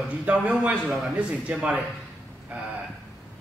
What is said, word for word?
ဒီတောင်ပြုံးပွဲဆိုတာကနေ့စဉ်ကျင်းပတဲ့အဲ